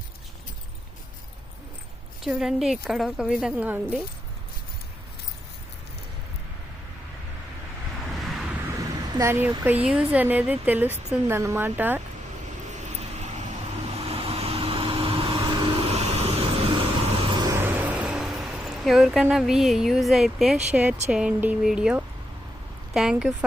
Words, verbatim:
చూడండి, ఇక్కడ ఒక విధంగా ఉంది. దాని యొక్క యూజ్ అనేది తెలుస్తుంది అన్నమాట. ఎవరికైనా యూజ్ అయితే షేర్ చేయండి వీడియో. Thank you for